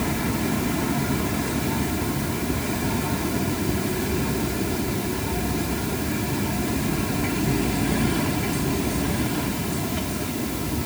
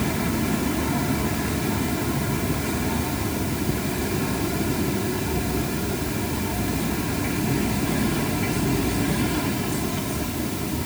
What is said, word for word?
(no speech)